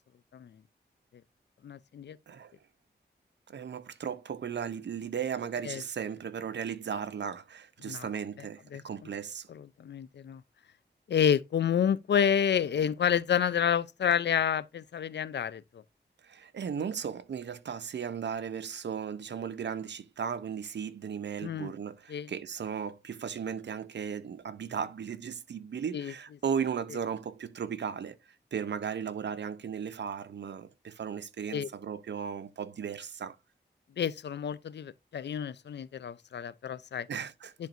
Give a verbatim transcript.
Assolutamente, sì. Tornassi indietro sì. Eh, ma purtroppo quella l'i l'idea magari c'è Eh sì. sempre, però realizzarla No, beh giustamente è adesso complesso. assolutamente no. E comunque, ehm, in quale zona dell'Australia pensavi di andare tu? Eh, non so in realtà se andare verso, diciamo, le grandi città, quindi Sydney, Mh, Melbourne, sì. che sono più facilmente anche, mhmm, abitabili e gestibili, Sì, sì, o in sì, una sì. zona un po' più tropicale, per magari lavorare anche nelle farm, per fare Sì. un'esperienza proprio un po' diversa. Beh, sono molto div ceh io non ne so niente dell'Australia, però sai, se